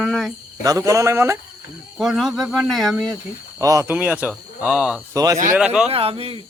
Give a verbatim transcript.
দাদু কোনো নাই মানে কোনো ব্যাপার নাই, আমি আছি। ও তুমি আছো? ও সবাই শুনে রাখো, আমি